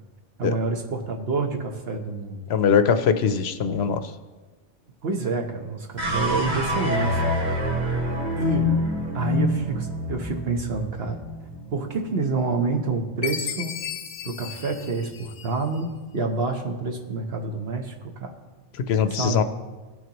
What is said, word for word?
É o é. maior exportador de café do mundo. É o melhor café que existe também, é o nosso. Pois é, cara, nosso café é impressionante. E aí eu fico, eu fico pensando, cara, por que que eles não aumentam o preço pro café que é exportado e abaixam o preço pro mercado doméstico, cara? Porque eles não precisam... Sabe?